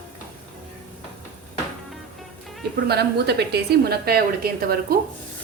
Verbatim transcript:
ఇప్పుడు మనం మూత పెట్టేసి మునక్కాయ ఉడికేంత వరకు